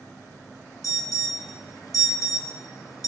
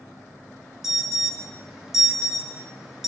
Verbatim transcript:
(no speech)